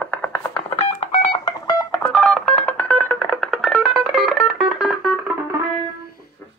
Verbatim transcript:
(no speech)